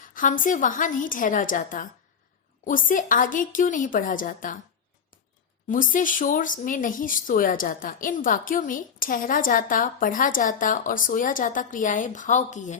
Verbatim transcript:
हमसे वहां नहीं ठहरा जाता, उससे आगे क्यों नहीं पढ़ा जाता, मुझसे शोर में नहीं सोया जाता। इन वाक्यों में ठहरा जाता, पढ़ा जाता और सोया जाता क्रियाएं भाव की है।